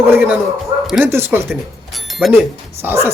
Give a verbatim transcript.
ನಾನು ವಿನಂತಿಸ್ಕೊಳ್ತೀನಿ. ಬನ್ನಿ, ಸಾಹಸ